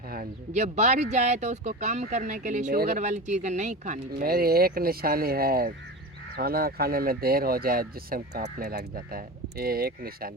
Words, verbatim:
हाँ जी। जब बढ़ जाए तो उसको कम करने के लिए शुगर वाली चीजें नहीं खानी चाहिए। मेरी एक निशानी है, खाना खाने में देर हो जाए जिस्म कांपने लग जाता है, ये एक निशानी।